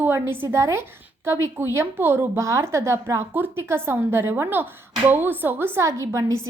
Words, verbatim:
ವರ್ಣಿಸಿದ್ದಾರೆ. ಕವಿ ಕುವೆಂಪು ಅವರು ಭಾರತದ ಪ್ರಾಕೃತಿಕ ಸೌಂದರ್ಯವನ್ನು ಬಹು ಸೊಗಸಾಗಿ ಬಣ್ಣಿಸಿ